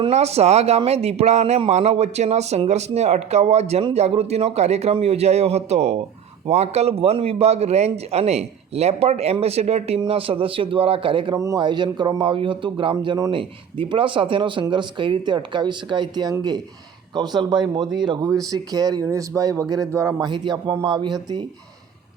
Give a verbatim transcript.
ના શાહ ગામે દીપડા અને માનવ વચ્ચેના સંઘર્ષને અટકાવવા જનજાગૃતિનો કાર્યક્રમ યોજાયો હતો. વાંકલ વન વિભાગ રેન્જ અને લેપર્ડ એમ્બેસેડર ટીમના સદસ્યો દ્વારા કાર્યક્રમનું આયોજન કરવામાં આવ્યું હતું. ગ્રામજનોને દીપડા સાથેનો સંઘર્ષ કઈ રીતે અટકાવી શકાય તે અંગે કૌશલભાઈ મોદી, રઘુવીરસિંહ ખેર, યુનિસભાઈ વગેરે દ્વારા માહિતી આપવામાં આવી હતી.